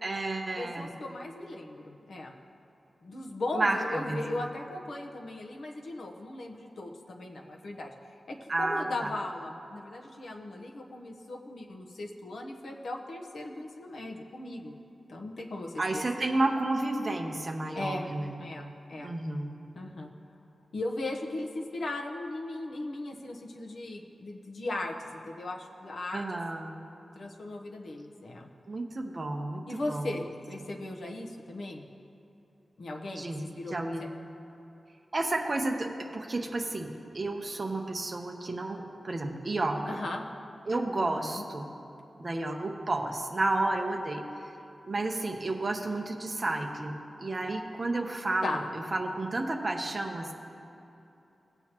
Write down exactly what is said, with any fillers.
Esses são os É. que eu mais me lembro. É. Dos bons eu eu ve Marcam. eu até acompanho também ali, mas é de novo, não lembro de todos também não, é verdade. É que como eu Ah, dava tá. aula na verdade tinha aluno ali que eu começou comigo no sexto ano e foi até o terceiro do ensino médio, comigo. Então não tem como você Aí você esquecer. tem uma convivência maior, É, né. é, é. Uhum. Aham. E eu vejo que eles se inspiraram em mim em mim, assim, no sentido de de de artes, entendeu. Acho que a arte, assim, Aham. transformou a vida deles, é. Muito bom, E muito bom. você, percebeu já isso também? Em alguém que se Gente, inspirou já em ouvi você? essa coisa do é porque, tipo assim, eu sou uma pessoa que não por exemplo, ioga, Aham. eu gosto da ioga, o pós, na hora eu odeio. Mas, assim, eu gosto muito de cycling, e aí quando eu Tá. falo, eu falo com tanta paixão, assim